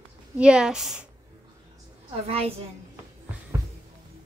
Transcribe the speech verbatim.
Yes. Horizon.